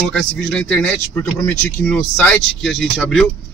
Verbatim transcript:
colocar esse vídeo na internet, porque eu prometi que no site que a gente abriu